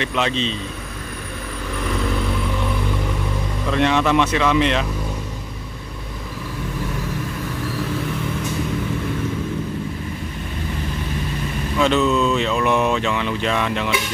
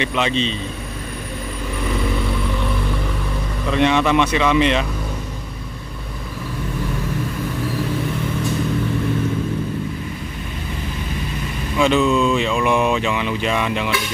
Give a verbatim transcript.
lagi. Ternyata masih rame ya. Aduh, ya Allah, jangan hujan, jangan hujan.